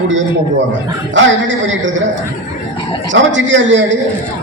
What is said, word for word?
கூட்டி வந்து கூப்பிடுவாங்க. ஆ என்னடி பண்ணிட்டு இருக்கிற, சமைச்சிட்டியா இல்லையாடி,